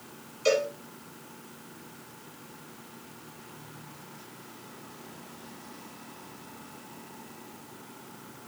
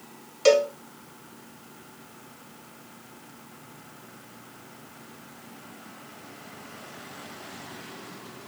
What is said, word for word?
(no speech)